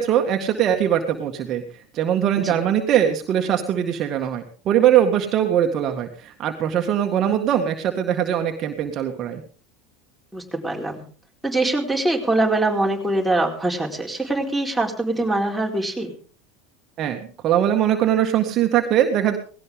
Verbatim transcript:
একসাথে একই বার্তা পৌঁছে দেয়। যেমন ধরেন জি। জার্মানিতে স্কুলে স্বাস্থ্যবিধি শেখানো হয়, পরিবারের অভ্যাসটাও গড়ে তোলা হয়, আর প্রশাসন ও গণমাধ্যম একসাথে দেখা যায় অনেক ক্যাম্পেইন চালু করায়। বুঝতে পারলাম। তো যেসব দেশে খোলামেলা মনে করিয়ে দেওয়ার অভ্যাস আছে, সেখানে কি স্বাস্থ্যবিধি মানার হার বেশি? হ্যাঁ, খোলামেলা মনে করানোর সংস্কৃতি থাকলে দেখা